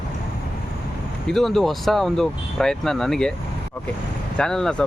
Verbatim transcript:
ಇದು ಒಂದು ಹೊಸ ಒಂದು ಪ್ರಯತ್ನ ನನಗೆ. ಓಕೆ, ಚಾನಲ್ನ